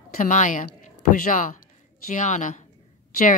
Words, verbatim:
Tamaya, Pooja, Gianna, Jared.